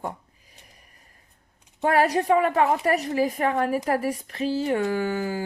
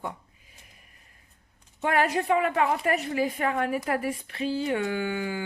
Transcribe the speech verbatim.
quoi. Voilà, je ferme la parenthèse, je voulais faire un état d'esprit... Euh